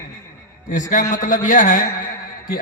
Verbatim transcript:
इसका मतलब यह है